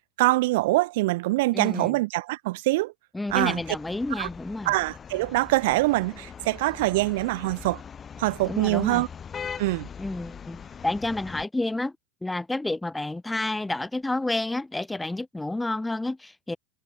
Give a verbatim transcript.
Con đi ngủ á, thì mình cũng nên tranh thủ Ừm. mình chợp mắt một xíu, Ừm, cái này ờ, mình thì đồng ý nha, đúng rồi. ờ, thì lúc đó cơ thể của mình sẽ có thời gian để mà hồi phục, hồi phục Đúng rồi, nhiều đúng rồi. hơn. Ừm. Ừm, bạn cho mình hỏi thêm á, là cái việc mà bạn thay đổi cái thói quen á, để cho bạn giúp ngủ ngon hơn á, thì